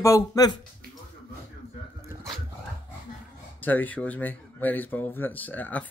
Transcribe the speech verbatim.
Bo, move. So he shows me where his ball. That's uh,